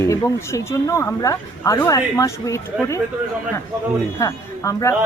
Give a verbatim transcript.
এবং সেই জন্য আমরা আরও এক মাস ওয়েট করে হ্যাঁ হ্যাঁ আমরা